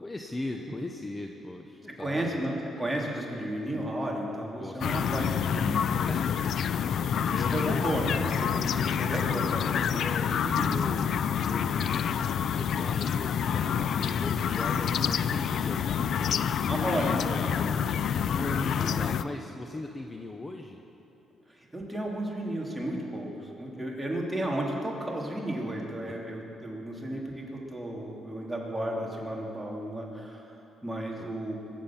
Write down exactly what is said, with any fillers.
Conhecido, conhecido, poxa. Você conhece, não? Você conhece o disco de vinil? Olha, então você é uma coisa. Mas você ainda tem vinil hoje? Eu tenho alguns vinil, sim, muito poucos. Eu, eu não tenho aonde tocar os vinil, então eu, eu, eu não sei nem por que eu tô. Eu ainda guardo assim lá no baú, mas o